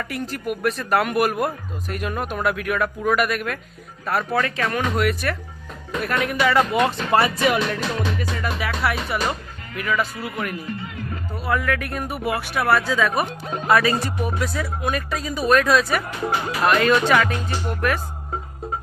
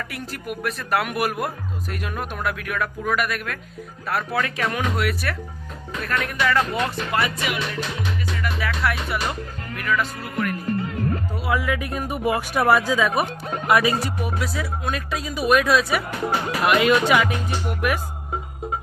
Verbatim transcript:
আট ইঞ্চি পপ বেসের দাম বলবো, তো সেই জন্য তোমরা ভিডিওটা পুরোটা দেখবে, তারপরে কেমন হয়েছে। তো এখানে কিন্তু একটা বক্স বাজছে অলরেডি, তোমাদেরকে সেটা দেখাই, চলো ভিডিওটা শুরু করে নিই। তো অলরেডি কিন্তু বক্সটা বাজছে, দেখো আট ইঞ্চি পপ বেসের, অনেকটাই কিন্তু ওয়েট হয়েছে। আর এই হচ্ছে আট ইঞ্চি পপ বেস।